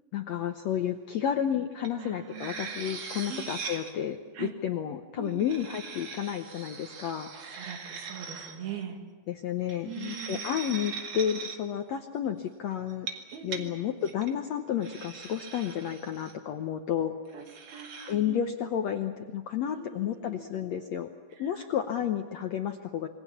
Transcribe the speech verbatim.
なんかそういう気軽に話せないっていうか、私こんなことあったよって言っても、多分耳に入っていかないじゃないですか。おそらくそうですね。ですよね。で、会いに行って、その私との時間よりももっと旦那さんとの時間を過ごしたいんじゃないかなとか思うと、確かに。遠慮した方がいいのかなって思ったりするんですよ。もしくは会いに行って励ました方が